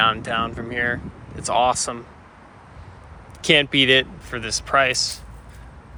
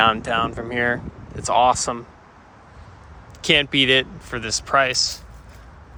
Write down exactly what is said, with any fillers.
downtown from here. It's awesome. Can't beat it for this price.